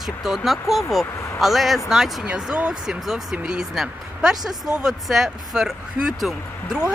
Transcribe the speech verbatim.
Начебто однаково, але значення зовсім, зовсім різне. Перше слово – це «Verhütung», друге